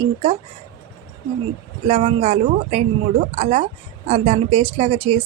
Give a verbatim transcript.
ఇంకా లవంగాలు రెండు మూడు అలా దాన్ని పేస్ట్ లాగా చేసి